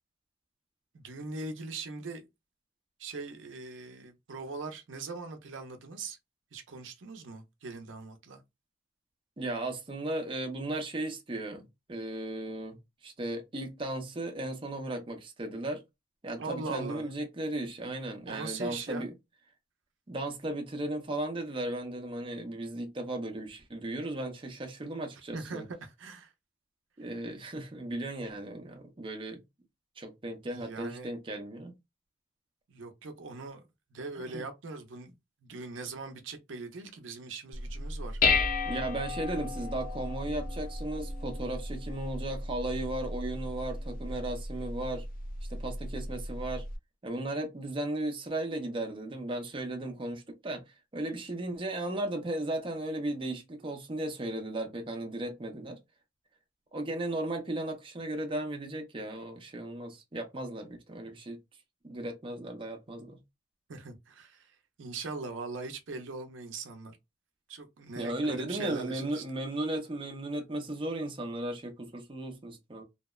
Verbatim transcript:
Düğünle ilgili şimdi şey e, provalar ne zamanı planladınız? Hiç konuştunuz mu gelin damatla? Ya aslında e, bunlar şey istiyor. E, işte ilk dansı en sona bırakmak istediler. Yani tabii Allah kendi Allah. bilecekleri iş. Aynen. O Yani nasıl iş dansla ya? bir dansla bitirelim falan dediler. Ben dedim hani biz de ilk defa böyle bir şey duyuyoruz. Ben şa- şaşırdım açıkçası. E, biliyorsun yani. Yani böyle çok denk gel, hatta hiç Yani denk gelmiyor. yok yok, onu de öyle yapmıyoruz. Bu düğün ne zaman bitecek belli değil ki. Bizim işimiz gücümüz var. Ya ben şey dedim, siz daha konvoyu yapacaksınız, fotoğraf çekimi olacak, halayı var, oyunu var, takım merasimi var, işte pasta kesmesi var. Ya bunlar hep düzenli bir sırayla gider dedim. Ben söyledim, konuştuk da öyle bir şey deyince e, onlar da pe- zaten öyle bir değişiklik olsun diye söylediler, pek hani diretmediler. O gene normal plan akışına göre devam edecek ya, o şey olmaz. Yapmazlar büyük ihtimalle, öyle bir şey diretmezler, dayatmazlar. İnşallah, vallahi hiç belli olmuyor insanlar. Çok Ya ne öyle garip dedim ya, şeyler yaşadık memnun, işte. memnun et, memnun etmesi zor insanlar, her şey kusursuz olsun istiyorum.